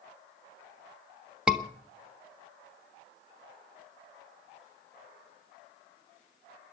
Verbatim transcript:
(no speech)